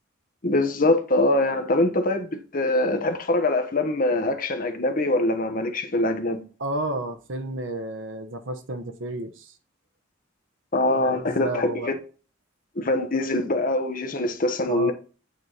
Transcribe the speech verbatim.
بالظبط اه يعني. طب انت طيب بت... تحب تتفرج على افلام اكشن اجنبي ولا ما مالكش في الاجنبي؟ اه فيلم ذا فاست اند فيريوس اه انت كده الأجزاء بتحب فين- فان ديزل بقى وجيسون ستاثام والناس. اه